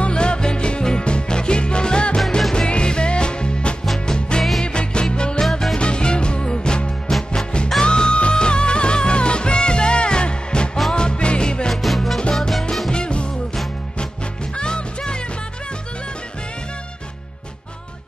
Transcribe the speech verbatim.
(no speech)